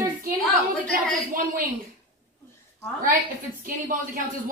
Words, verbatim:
If it's skinny bones, it counts as one wing. Huh? Right? If it's skinny bones, it counts as one.